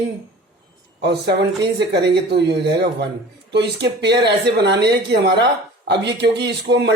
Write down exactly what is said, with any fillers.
और सेवनटीन से करेंगे तो ये हो जाएगा वन। तो इसके पेयर ऐसे बनाने हैं कि हमारा अब ये, क्योंकि इसको